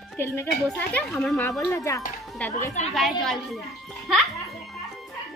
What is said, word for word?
তেল মেখে বসে আছে। আমার মা বললো যা দাদুকে একটু গায়ে জল ঢেলে। হ্যাঁ